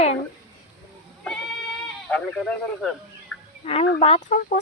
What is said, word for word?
আপনি কোথায় করেছেন? আমি বাথরুম